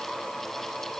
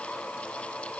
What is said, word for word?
(no speech)